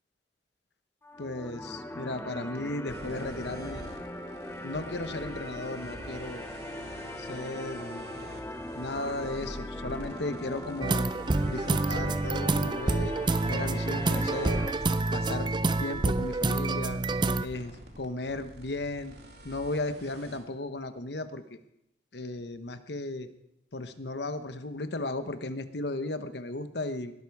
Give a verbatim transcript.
Pues mira, para mí después de retirarme, no quiero ser entrenador, no quiero ser nada de eso, solamente quiero como disfrutar de lo que era mi sueño hacer, pasar tiempo con mi familia, eh, comer bien, no voy a descuidarme tampoco con la comida porque eh, más que por, no lo hago por ser futbolista, lo hago porque es mi estilo de vida, porque me gusta y